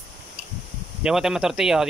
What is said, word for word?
Llevo a meter más tortillas,